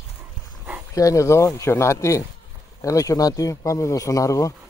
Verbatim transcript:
Ποια είναι εδώ, χιονάτη. Έλα χιονάτη, πάμε εδώ στον Άργο.